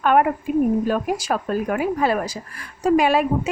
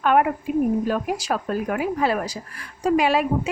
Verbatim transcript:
আবার একটি মিনি ব্লগে সকলকে অনেক ভালোবাসা। তো মেলায় ঘুরতে